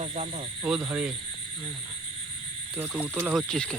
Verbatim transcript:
ও ধরে তো তো উতলা হচ্ছিস কেন?